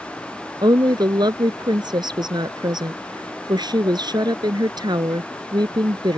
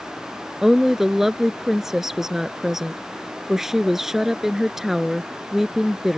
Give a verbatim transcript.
Only the lovely Princess was not present, for she was shut up in her tower weeping bitterly.